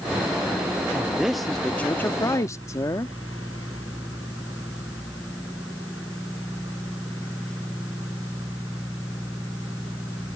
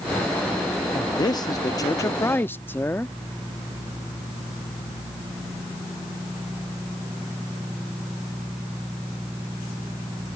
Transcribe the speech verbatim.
This is the Church of Christ, sir.